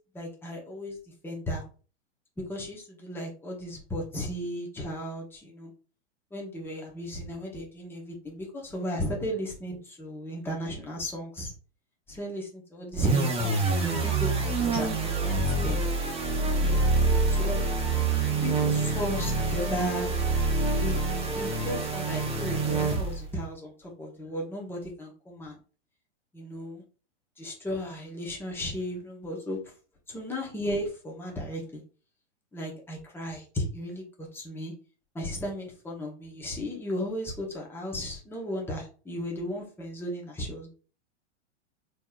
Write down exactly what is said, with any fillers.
Like I always defend her because she used to do like all this body child, you know, when they were abusing and when they're doing everything. Because of her, I started listening to international songs. Started listening to all this hip hop, all the video that you know. So people saw us together. We, we felt like oh, whoever was with her was on top of the world. Nobody can come and you know destroy our relationship. Nobody. So to now hear from her directly, like I cried. It really got to me. My sister made fun of me. You see, you always go to her house. No wonder you were the one friend zoning that she was